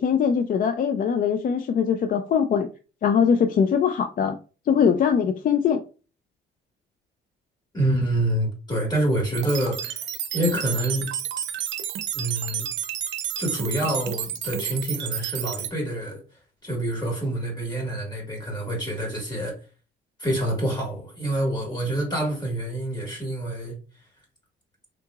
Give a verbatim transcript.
偏见，就觉得哎，纹了纹身是不是就是个混混，然后就是品质不好的，就会有这样的一个偏见。嗯，对，但是我觉得，因为可能，嗯，就主要的群体可能是老一辈的人，就比如说父母那辈、爷爷奶奶那辈，可能会觉得这些非常的不好。因为我我觉得大部分原因也是因为，